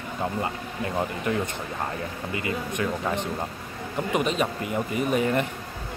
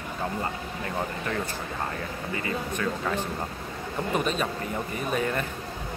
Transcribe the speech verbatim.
咁嗱，另外我哋都要除鞋嘅，咁呢啲唔需要我介紹啦。咁到底入邊有幾靚咧？